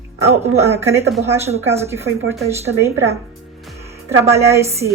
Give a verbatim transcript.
A caneta borracha, no caso aqui, foi importante também para trabalhar esse,